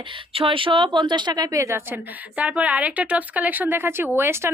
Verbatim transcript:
ছয়শো পঞ্চাশ টাকায় পেয়ে যাচ্ছেন। তারপর আরেকটা টপস কালেকশন দেখাচ্ছি ওয়েস্টার্ন